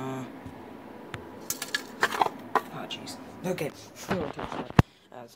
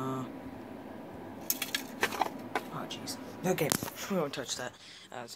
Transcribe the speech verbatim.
Uh, oh, jeez. Okay, we won't touch that. Uh, so